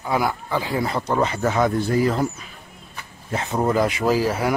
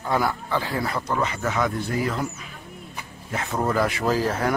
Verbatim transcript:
أنا الحين أحط الوحدة هذه زيهم، يحفروا لها شوية هنا.